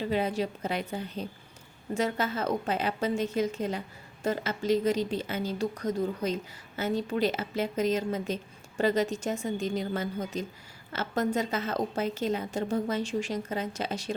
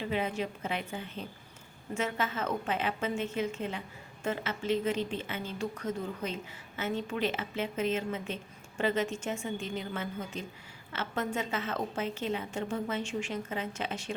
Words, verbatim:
आठ वेळा जप करायचा आहे. जर का हा उपाय आपण देखील केला तर आपली गरिबी आणि दुःख दूर होईल आणि पुढे आपल्या करिअरमध्ये प्रगतीच्या संधी निर्माण होतील. आपण जर का हा उपाय केला तर भगवान शिवशंकरांच्या आशीर्वाद